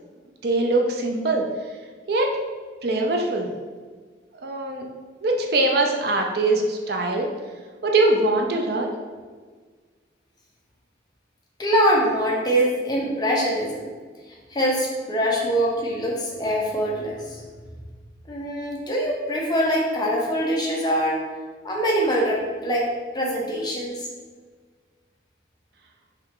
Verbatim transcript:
They look simple yet flavorful. Um, which famous artist style would you want to learn? Claude Monte's Impressionism. His brushwork looks effortless. Mm, do you prefer like colorful dishes or a minimal like presentations?